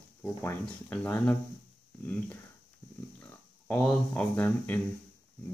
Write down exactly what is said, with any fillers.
four points and line up all of them in